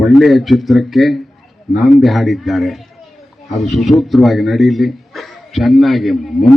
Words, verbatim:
ಒಳ್ಳೆಯ ಚಿತ್ರಕ್ಕೆ ನಾಂದಿ ಹಾಡಿದ್ದಾರೆ. ಅದು ಸುಸೂತ್ರವಾಗಿ ನಡೆಯಲಿ, ಚೆನ್ನಾಗಿ